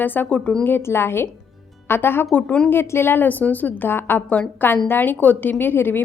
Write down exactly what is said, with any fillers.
असा कुटून घेतला आहे। आता हा कुटून घेतलेला लसूण सुद्धा आपण कांदा आणि कोथिंबीर हिरवी